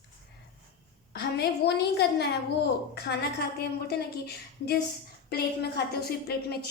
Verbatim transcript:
हमें वो नहीं करना है, वो खाना खा के हम बोलते ना कि जिस प्लेट में खाते उसी प्लेट में